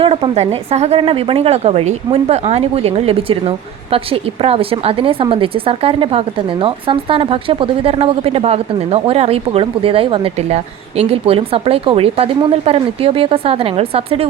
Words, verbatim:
അതോടൊപ്പം തന്നെ സഹകരണ വിപണികളൊക്കെ വഴി മുൻപ് ആനുകൂല്യങ്ങൾ ലഭിച്ചിരുന്നു. പക്ഷേ ഇപ്രാവശ്യം അതിനെ സംബന്ധിച്ച് സർക്കാരിന്റെ ഭാഗത്തു നിന്നോ സംസ്ഥാന ഭക്ഷ്യ പൊതുവിതരണ വകുപ്പിന്റെ ഭാഗത്തു നിന്നോ ഒരറിയിപ്പുകളും പുതിയതായി വന്നിട്ടില്ല. എങ്കിൽ പോലും സപ്ലൈകോ വഴി പതിമൂന്നിൽ പരം നിത്യോപയോഗ സാധനങ്ങൾ സബ്സിഡി